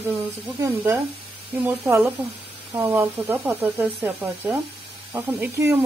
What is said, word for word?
Bugün de yumurtalı kahvaltıda patates yapacağım. Bakın iki yumurta